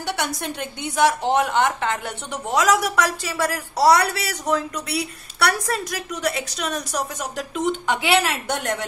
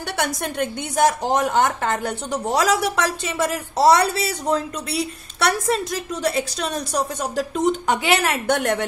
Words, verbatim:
the concentric. These are all are parallel. So the wall of the pulp chamber is always going to be concentric to the external surface of the tooth, again at the level